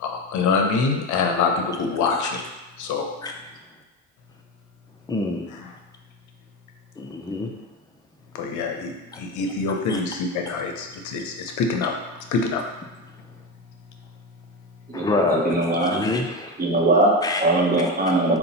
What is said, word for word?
Uh, you know what I mean? And a lot of people who watch it. So. Mm. Mm-hmm. But yeah, e- e- Ethiopia, you see right now, it's it's it's it's picking up. It's picking up. Right. You know why? Mm-hmm. You know why? I don't know.